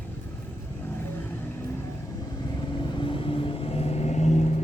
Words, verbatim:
(no speech)